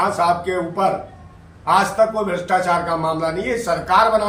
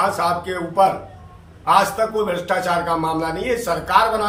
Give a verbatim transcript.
साहब के ऊपर आज तक कोई भ्रष्टाचार का मामला नहीं है। सरकार बना